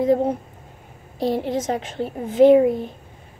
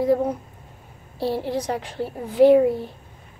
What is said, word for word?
and it is actually very,